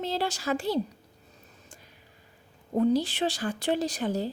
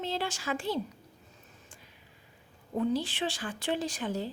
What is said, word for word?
মেয়েরা স্বাধীন? উনিশশো সাতচল্লিশ সালে